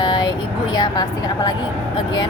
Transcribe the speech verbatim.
ibu ya pasti, apalagi again